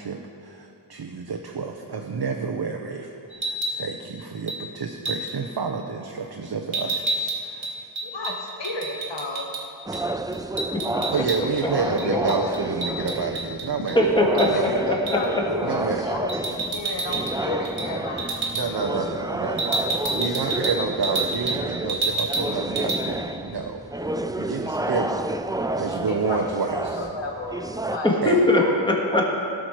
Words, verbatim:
to the twelfth of February. Thank you for your participation. Follow the instructions of the ushers. My spirit called. Starts this week. Oh, yeah, we don't have to get out for them to get up out of here. No, man. No, no, no. You don't get no dollars. You don't get no dollars. No. It's been warned twice.